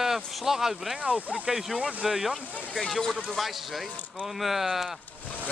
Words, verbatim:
Uh, verslag uitbrengen over de Kees Jongens, uh, Jan. Kees Jongens op de Wijzezee. Gewoon... Uh...